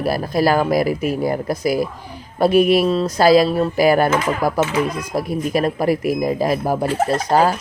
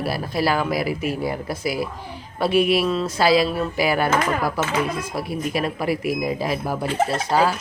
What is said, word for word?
na kailangan may retainer kasi magiging sayang yung pera ng pagpapabraces pag hindi ka nagpa-retainer dahil babalik ka sa